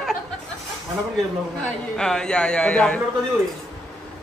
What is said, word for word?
मला पण घे ब्लॉग. या या या. अपलोड कधी होईल?